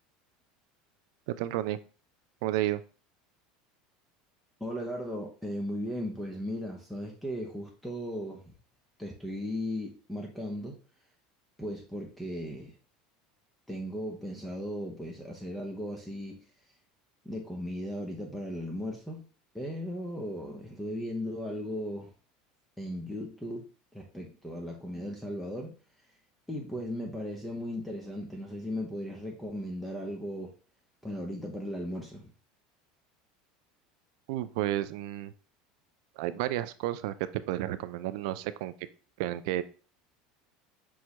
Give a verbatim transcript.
¿Qué tal, Ronnie? ¿Cómo te ha ido? Hola Edgardo, Eh, muy bien, pues mira, sabes que justo te estoy marcando, pues porque tengo pensado pues hacer algo así de comida ahorita para el almuerzo, pero estuve viendo algo en YouTube respecto a la comida del Salvador y pues me parece muy interesante. No sé si me podrías recomendar algo para ahorita para el almuerzo. Uh, pues mm, hay varias cosas que te podría recomendar. No sé con qué, con qué